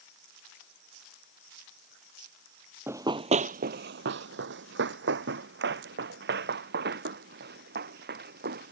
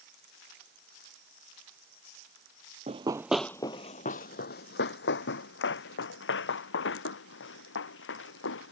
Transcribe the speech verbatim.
(no speech)